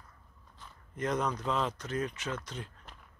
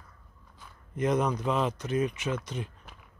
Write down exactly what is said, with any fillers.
jedan, dva, tri, četiri,